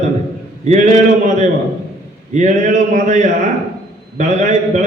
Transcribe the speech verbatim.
ಏಳೇಳು ಮಾದೇವ ಏಳೇಳು ಮಾದಯ್ಯ ಬೆಳಗಾವಿ ಬೆಳ